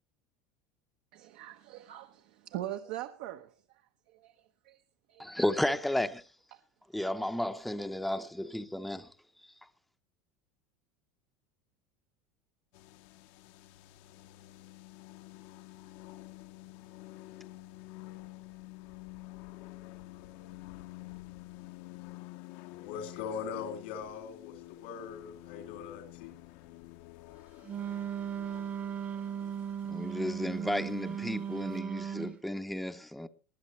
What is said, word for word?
What's up first? Well, crack-a-lack. Yeah, I'm, I'm sending it out to the people now. What's going on, y'all? What's the word? How you doing, Auntie? We're just inviting the people and the youth up in here. So.